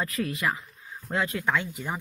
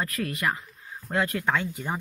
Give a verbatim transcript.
去一下，我要去打印几张。